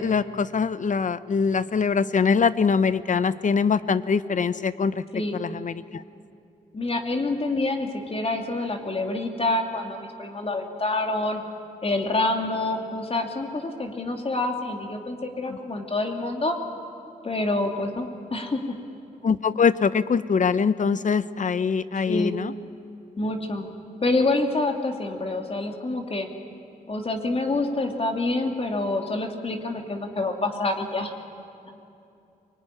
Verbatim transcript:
Las cosas, la las celebraciones latinoamericanas tienen bastante diferencia con respecto a Sí. las americanas. Mira, él no entendía ni siquiera eso de la culebrita, cuando mis primos lo aventaron, el ramo, o sea, son cosas que aquí no se hacen, y yo pensé que era como en todo el mundo, pero, pues, no. Un poco de choque cultural, entonces, ahí ahí, Sí, ¿no? mucho. Pero igual él se adapta siempre, o sea, él es como que, o sea, sí me gusta, está bien, pero solo explícame qué es lo que va a pasar y ya.